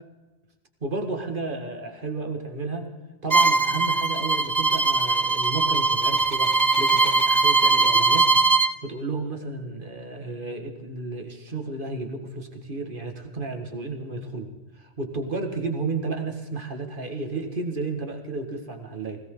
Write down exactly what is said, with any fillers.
وبرضه حاجة حلوة أوي تعملها، طبعًا أهم حاجة أول لمّا تبدأ آآ المتجر مش هيتعرف لوحده، لازم تعمل حاول تعمل إعلانات وتقول لهم مثلًا آآ ال الشغل ده هيجيب لكم فلوس كتير، يعني تقنع المسوقين إن هم يدخلوا، والتجار تجيبهم أنت بقى ناس محلات حقيقية، ت تنزل أنت بقى كده وتلف على المحلات.